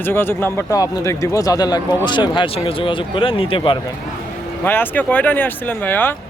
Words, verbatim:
যোগাযোগ নাম্বারটাও আপনাদের দিব, যাদের লাগবে অবশ্যই ভাইয়ের সঙ্গে যোগাযোগ করে নিতে পারবেন। ভাই আজকে কয়টা নিয়ে আসছিলেন ভাইয়া?